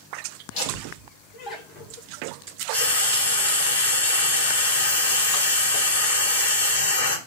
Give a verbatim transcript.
(no speech)